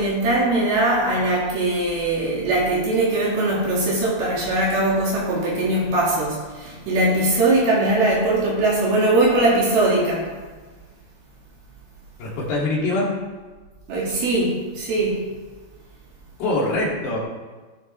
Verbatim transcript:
Mental a la que, la que tiene que ver con los procesos para llevar a cabo cosas con pequeños pasos. Y la episódica me da la de corto plazo. Bueno, voy con la episódica. ¿Respuesta definitiva? Sí, sí. Correcto.